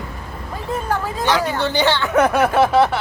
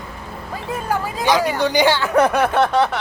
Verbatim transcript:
ไม่ดิ้นเราไม่ดิ้นอยากกินตัวเนี้ย